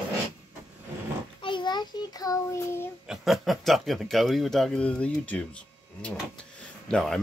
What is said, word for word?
I love you, Cody. Talking to Cody? We're talking to the YouTubes. No, I